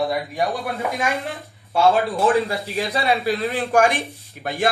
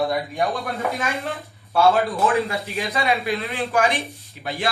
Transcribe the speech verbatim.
दिया हुआ one fifty nine में, power to hold investigation and preliminary inquiry कि भैया